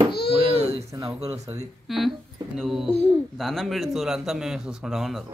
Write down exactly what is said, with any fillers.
మూడు వేలు ఇస్తే నమ్మకం వస్తుంది నువ్వు దండం పెడుతూ అంతా మేమే చూసుకుంటాం అన్నారు